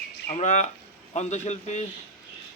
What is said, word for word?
আমরা অন্ধশিল্পী